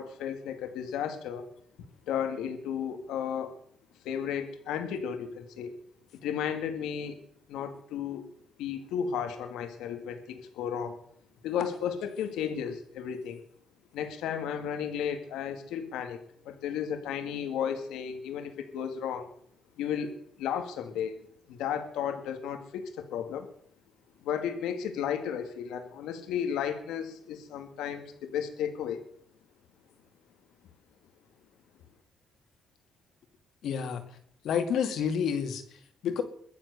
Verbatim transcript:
what felt like a disaster turned into a favorite antidote, you can say. It reminded me not to be too harsh on myself when things go wrong because perspective changes everything. Next time I'm running late, I still panic, but there is a tiny voice saying, even if it goes wrong, you will laugh someday. That thought does not fix the problem, but it makes it lighter, I feel. And honestly, lightness is sometimes the best takeaway. Yeah, lightness really is because